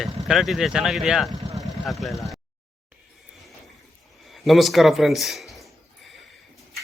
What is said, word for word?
Correct ಇದೆಯಾ? ಚೆನ್ನಾಗಿದೆಯಾ? ಹಾಕ್ಲಿಲ್ಲ. ನಮಸ್ಕಾರ ಫ್ರೆಂಡ್ಸ್,